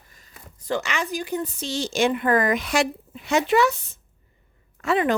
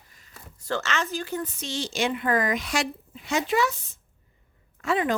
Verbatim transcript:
So as you can see in her head headdress, I don't know